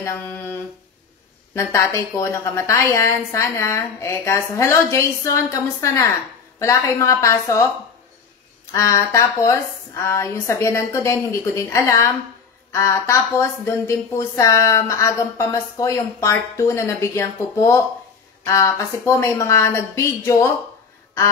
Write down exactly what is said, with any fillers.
ng ng tatay ko ng kamatayan, sana. Eh, kaso, hello Jason, kamusta na? Wala kayong mga pasok? Uh, tapos, uh, yung sabianan ko din, hindi ko din alam. Uh, tapos, doon din po sa maagang pamasko, yung part two na nabigyan ko po. Uh, kasi po, may mga nag-video